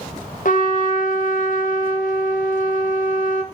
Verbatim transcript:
(no speech)